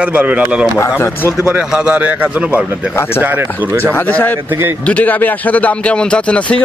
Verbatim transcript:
পারবেন আল্লাহর রহমতে। আমি বলতে পারি হাজার এক হাজারও পারবেন না। দেখা হাজি সাহেব দুইটা গাভী একসাথে দাম কেমন চাচ্ছেন?